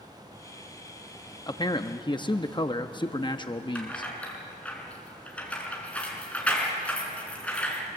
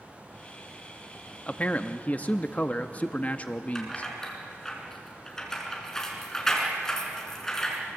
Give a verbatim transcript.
Apparently, he assumed the color of supernatural beings.